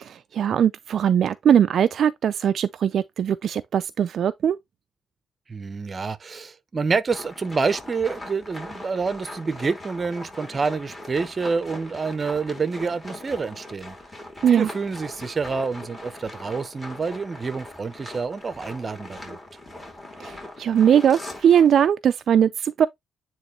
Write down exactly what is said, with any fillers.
Ja, und woran merkt man im Alltag, dass solche Projekte wirklich etwas bewirken? Hm, ja, man merkt es zum Beispiel d d daran, dass die Begegnungen, spontane Gespräche und eine lebendige Atmosphäre entstehen. Viele Ja. fühlen sich sicherer und sind öfter draußen, weil die Umgebung freundlicher und auch einladender wirkt. Ja, mega. Vielen Dank. Das waren jetzt super